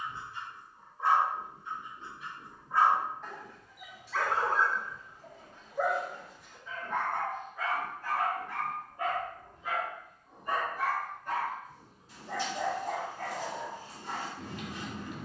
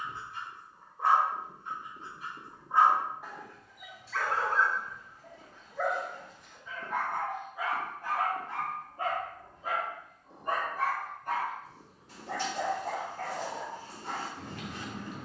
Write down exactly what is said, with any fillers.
(no speech)